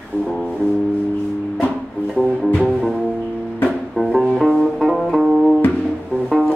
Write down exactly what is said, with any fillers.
(no speech)